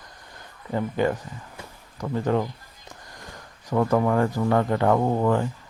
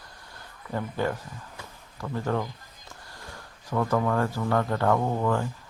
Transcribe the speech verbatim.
એમ કહે છે. તો મિત્રો જો તમારે જુનાગઢ આવવું હોય